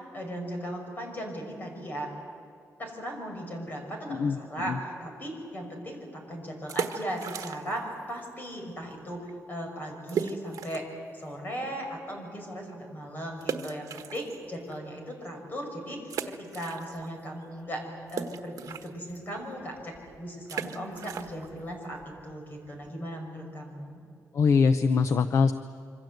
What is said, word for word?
eee, dalam jangka waktu panjang. Jadi tadi ya, terserah mau di jam berapa tuh nggak Mhm masalah, mhm. tapi yang penting tetapkan jadwal aja secara pasti, entah itu, eee, pagi sampai sore atau mungkin sore sampai malam gitu. Yang penting jadwalnya itu teratur, jadi ketika misalnya kamu nggak, eee, pergi ke bisnis kamu, nggak cek bisnis kamu, kamu bisa kerjain freelance saat itu gitu. Nah gimana menurut kamu? Oh iya sih masuk akal